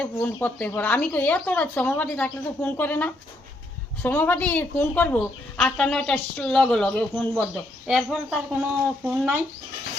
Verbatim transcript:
Phone করতে পারে। আমি কই এত রাত সমাপাতি থাকলে তো ফোন করে না, সমাপাতি ফোন করবো আটটা নয়টার লগে লগে ফোন বদ্ধ, এরপর তার কোনো ফোন নাই।